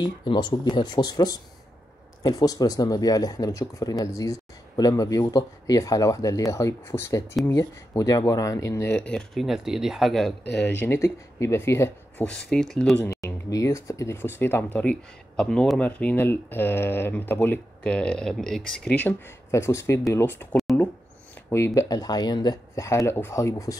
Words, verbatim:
المقصود بها الفوسفورس. الفوسفورس لما بيعلى احنا بنشك في الرينال ديزيز، ولما بيوطى هي في حاله واحده اللي هي هايبوفوسفاتيميا، ودي عباره عن ان الرينال دي حاجه جينيتك بيبقى فيها فوسفيت لوزنينج، بيفقد الفوسفيت عن طريق ابنورمال رينال ميتابوليك اكسكريشن، فالفوسفيت بيلوست كله ويبقى العيان ده في حاله اوف هايبوفوسفاتيميا.